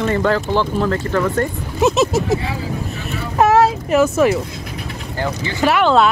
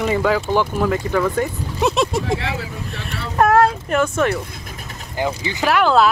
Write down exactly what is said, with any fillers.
Lembrar, eu coloco o nome aqui pra vocês. Ai, eu sou eu. É o Rio. Pra lá.